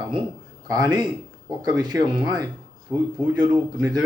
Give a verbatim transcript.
కానీ ఒక్క విషయం పూజలు నిజ